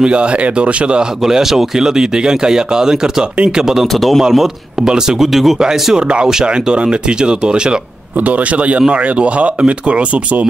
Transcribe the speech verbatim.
ee doorashada golayaasha wakiilada iyo deegaanka ayaa qaadan karta in ka badan toddoba maalmood balse guddigu waxay si hordhaca u shaacin doonaan natiijada doorashada doorashada ayaa nooceedu ahaa mid ku cusub Soomaaliya